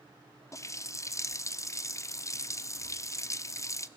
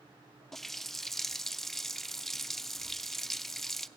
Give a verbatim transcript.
(no speech)